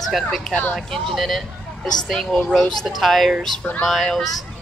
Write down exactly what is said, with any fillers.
It's got a big Cadillac engine in it. This thing will roast the tires for miles.